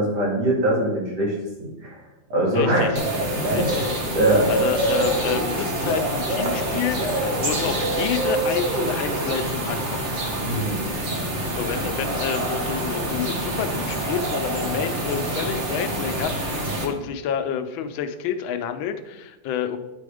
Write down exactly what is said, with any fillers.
Das war hier das mit dem schlechtesten. Also, richtig. Ja. Also äh, äh, das ist halt ein Teamspiel, wo es auf jede einzelne Einzelleistung ankommt. So, wenn, wenn äh, so ein Superteam spielt, man das Main völlig Brainblank hat und sich da äh, fünf, sechs Kills einhandelt, äh,